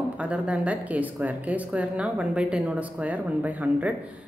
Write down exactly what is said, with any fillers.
other than that k square. K square now one by ten oda square, one by one hundred.